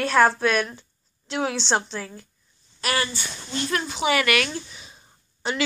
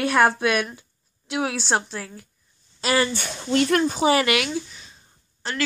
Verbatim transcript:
have been doing something, and we've been planning